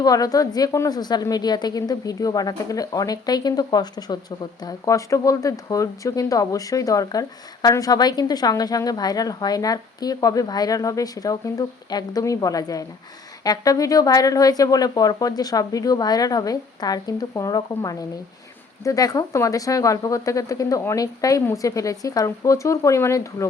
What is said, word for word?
বলো তো, যে কোনো সোশ্যাল মিডিয়াতে কিন্তু ভিডিও বানাতে গেলে অনেকটাই কিন্তু কষ্ট সহ্য করতে হয়। কষ্ট বলতে ধৈর্য কিন্তু অবশ্যই দরকার, কারণ সবাই কিন্তু সঙ্গে সঙ্গে ভাইরাল হয় না, আর কে কবে ভাইরাল হবে সেটাও কিন্তু একদমই বলা যায় না। একটা ভিডিও ভাইরাল হয়েছে বলে পরপর যে সব ভিডিও ভাইরাল হবে তার কিন্তু কোনো রকম মানে নেই। তো দেখো, তোমাদের সঙ্গে গল্প করতে করতে কিন্তু অনেকটাই মুছে ফেলেছি, কারণ প্রচুর পরিমাণে ধুলো